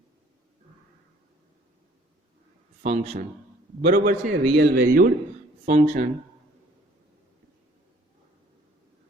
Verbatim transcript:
Function, બરોબર છે, real valued function.